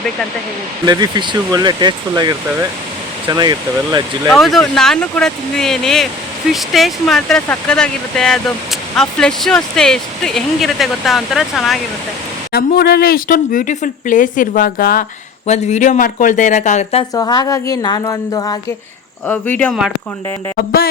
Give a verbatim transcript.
ಬೇಕಂತ ಹೇಳಿ. ನದಿ ಫಿಶ್ ಒಳ್ಳೆ ಟೇಸ್ಟ್ಫುಲ್ ಆಗಿರ್ತವೆ, ಚೆನ್ನಾಗಿರ್ತವೆ ಎಲ್ಲ ಜಿಲೇಬಿ. ಹೌದು, ನಾನು ಕೂಡ ತಿಂದಿದ್ದೀನಿ. ಫಿಶ್ ಟೇಸ್ಟ್ ಮಾತ್ರ ಸಕ್ಕದಾಗಿರುತ್ತೆ. ಅದು ಆ ಫ್ಲೆಶು ಅಷ್ಟೇ ಎಷ್ಟು ಹೆಂಗಿರುತ್ತೆ ಗೊತ್ತಾ, ಒಂಥರ ಚೆನ್ನಾಗಿರುತ್ತೆ. ನಮ್ಮೂರಲ್ಲೇ ಇಷ್ಟೊಂದು ಬ್ಯೂಟಿಫುಲ್ ಪ್ಲೇಸ್ ಇರುವಾಗ ಒಂದು ವಿಡಿಯೋ ಮಾಡ್ಕೊಳ್ತಾ ಇರೋಕ್ಕಾಗುತ್ತಾ? ಸೊ ಹಾಗಾಗಿ ನಾನು ಒಂದು ಹಾಗೆ ವಿಡಿಯೋ ಮಾಡಿಕೊಂಡೆ. ಹಬ್ಬ